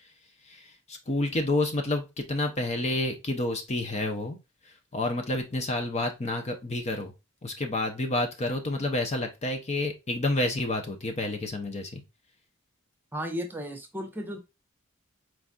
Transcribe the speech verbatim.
School के दोस्त मतलब कितना पहले की दोस्ती है वो। और मतलब इतने साल बात ना क- भी करो, उसके बाद भी बात करो तो मतलब ऐसा लगता है कि एकदम वैसी ही बात होती है पहले के समय जैसी। हाँ ये तो है, स्कूल के जो